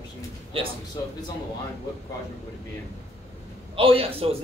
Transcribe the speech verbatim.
Yes. Um, so if it's on the line, what quadrant would it be in? Oh yeah, so it's